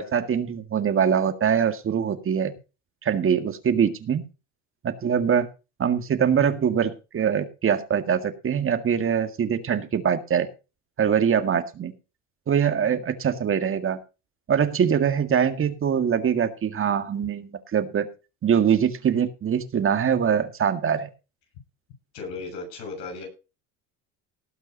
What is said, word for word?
ऐसा दिन होने वाला होता है और शुरू होती है ठंडी, उसके बीच में मतलब हम सितंबर अक्टूबर के के आसपास जा सकते हैं, या फिर सीधे ठंड के बाद जाए फरवरी या मार्च में, तो यह अच्छा समय रहेगा। और अच्छी जगह है, जाएंगे तो लगेगा कि हाँ हमने मतलब जो विजिट के लिए प्लेस चुना है वह शानदार है। चलो ये तो अच्छा बता दिया।